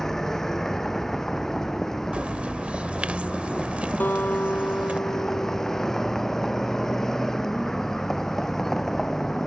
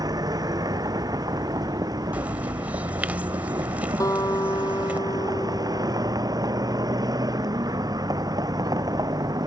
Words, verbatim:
(no speech)